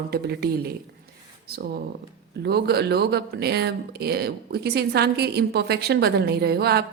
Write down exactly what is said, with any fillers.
Accountability ले। सो so, लोग लोग अपने किसी इंसान की इम्परफेक्शन बदल नहीं रहे हो आप,